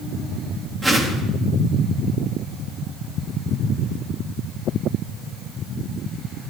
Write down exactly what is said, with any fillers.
(no speech)